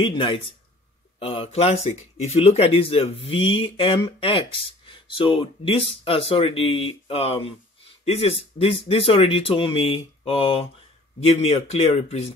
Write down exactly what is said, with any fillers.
Midnight uh, Classic. If you look at this, the uh, V M X. So this, uh, sorry, the um, this is this this already told me or gave me a clear representation